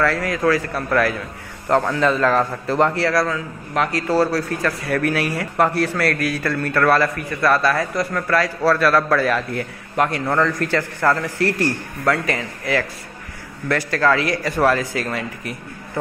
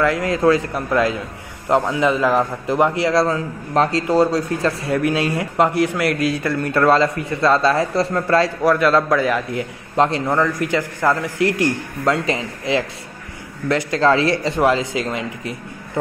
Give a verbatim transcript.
Price में, ये थोड़े से कम प्राइस में, तो आप अंदाज लगा सकते हो। बाकी अगर बाकी तो और कोई फीचर्स है भी नहीं है। बाकी इसमें एक डिजिटल मीटर वाला फीचर्स आता है तो इसमें प्राइस और ज़्यादा बढ़ जाती है। बाकी नॉर्मल फीचर्स के साथ में C T one ten x best गाड़ी है इस वाले सेगमेंट की।